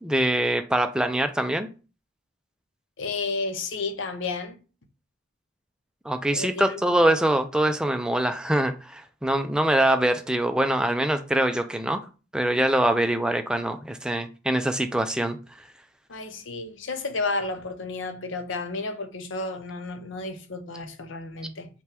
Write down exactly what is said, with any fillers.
de, para planear también. Eh, sí, también. Okey, sí, to Eh, todo eso todo eso me mola. No no me da vértigo. Bueno, al menos creo yo que no, pero ya lo averiguaré cuando esté en esa situación. Ay, sí, ya se te va a dar la oportunidad, pero te admiro porque yo no, no, no disfruto de eso realmente.